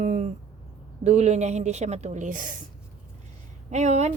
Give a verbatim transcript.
dulo niya, hindi siya matulis. Ngayon,